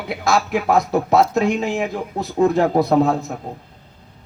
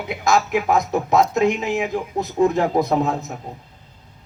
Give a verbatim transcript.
कि आपके पास तो पात्र ही नहीं है जो उस ऊर्जा को संभाल सको।